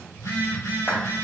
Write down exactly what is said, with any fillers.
(no speech)